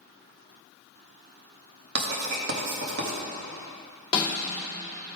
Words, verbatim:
(no speech)